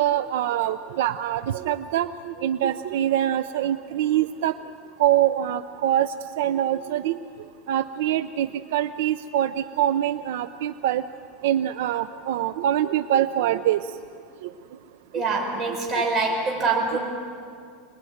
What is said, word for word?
uh, pla- uh, disrupt the industries and also increase the co- uh, costs and also the uh, create difficulties for the common uh, people in uh, uh, common people for this. Yeah, next I like to conclude